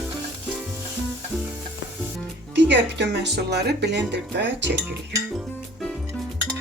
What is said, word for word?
Digər bütün məhsulları blenderdə çəkirik.